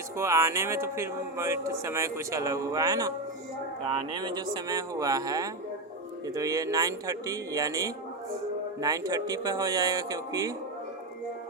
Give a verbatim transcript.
इसको आने में तो फिर समय कुछ अलग हुआ है ना, तो आने में जो समय हुआ है ये तो ये नाइन थर्टी यानी नाइन थर्टी पे हो जाएगा, क्योंकि